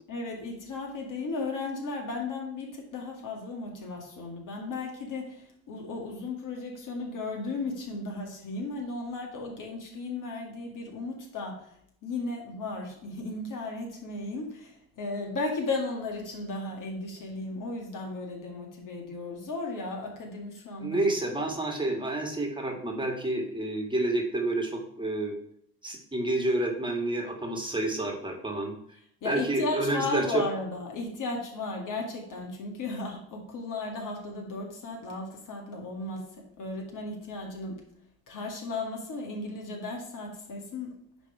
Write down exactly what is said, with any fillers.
Evet, itiraf edeyim, öğrenciler benden bir tık daha fazla motivasyonlu. Ben belki de o, o uzun projeksiyonu gördüğüm için daha şeyim. Hani onlarda o gençliğin verdiği bir umut da yine var. İnkar etmeyeyim. Ee, belki ben onlar için daha endişeliyim. O yüzden böyle demotive ediyor. Zor ya akademi şu an. Neyse ben sana şey diyeyim, enseyi karartma. Belki e, gelecekte böyle çok e, İngilizce öğretmenliği ataması sayısı artar falan. Ya Belki ihtiyaç var öğrenciler bu çok arada. İhtiyaç var gerçekten çünkü okullarda haftada dört saat, altı saatle olmaz. Öğretmen ihtiyacının karşılanması ve İngilizce ders saati sayısının